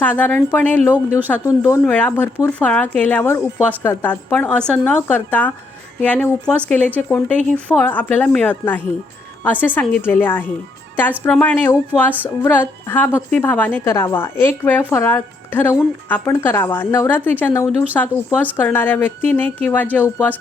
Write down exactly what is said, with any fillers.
साधारणपणे लोक दिवसातून दोन वेळा भरपूर फराळ केल्यावर उपवास करतात, पण असं न करता याने उपवास केल्याचे कोणतेही फळ आपल्याला मिळत नाही असे सांगितलेले आहे। त्याचप्रमाणे उपवास व्रत हा भक्तिभावाने करावा, एक वेळ फराळ ठरवून आपण करावा। नवरात्रीच्या नऊ दिवसात उपवास करणाऱ्या व्यक्तीने किंवा जे उपवास